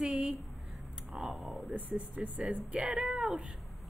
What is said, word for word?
See? Oh, the sister says, get out.